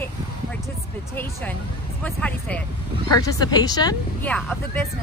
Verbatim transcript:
Participation. What's how do you say it? Participation? Yeah, of the business.